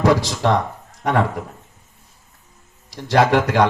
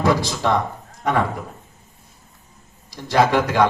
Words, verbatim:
పంచుట అని అర్థం. జాగ్రత్తగా